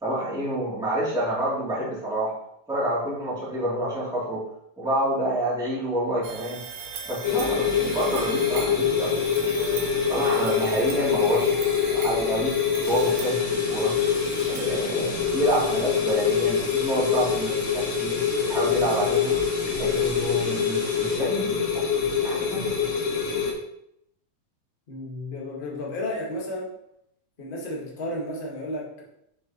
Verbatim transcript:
صلاح ايه؟ ومعلش انا برضه بحب صلاح، اتفرج على كل ماتشات ليفربول عشان خاطره، وبقعد ادعي له والله كمان. بس لا، بس الفترة دي صلاح لسه، صلاح نهائيا ما هوش على طريق هو مكتسب الكورة. آه، بيلعب حاجات بدنية، في نقط ضعف التحكيم بيحاول يلعب عليهم، لكنه مش مش سيء في التحكيم يعني مثلا. مم، طب طب ايه رايك مثلا في الناس اللي بتقارن، مثلا يقول لك